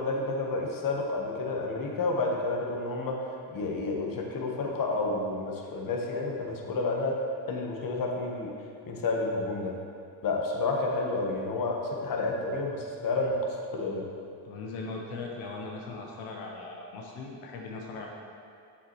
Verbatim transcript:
ده كان الرئيس السابق قبل كده امريكا، وبعد كده بدأوا ان هم يشكلوا فرقه او ناس يعني كانت مسؤوله بقى انها تحل المشكله، مش عارف مين مين سبب الهجوم ده. لا بصراحه كان حلو قوي يعني، هو ست حلقات تقريبا بس فعلا قصته حلوه قوي. وانا زي ما قلت لك، لو انا مثلا هتفرج على مصري بحب ان أنا اتفرج على